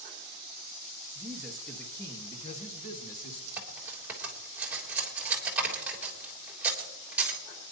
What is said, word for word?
Jesus is a king because his business is